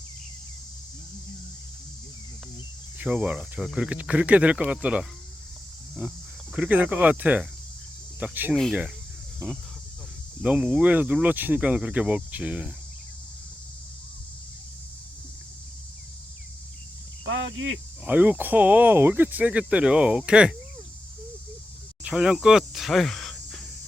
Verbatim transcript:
저 봐라. 저 그렇게 그렇게 될 것 같더라. 어? 그렇게 될 것 같아. 딱 치는 게. 어? 너무 우에서 눌러 치니까 그렇게 먹지. 빠기. 아유 커. 왜 이렇게 세게 때려. 오케이. 촬영 끝. 아유